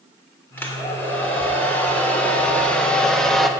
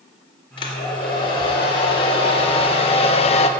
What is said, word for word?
(no speech)